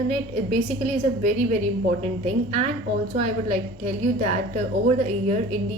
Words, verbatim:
Internet basically is a very very important thing. And also I would like to tell you that uh, over the year India